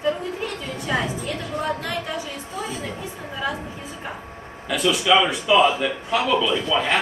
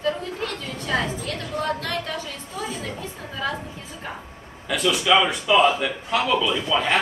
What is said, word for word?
Вторую и третью часть, и это была одна и та же история, написана на разных языках. And so scholars thought that probably what happened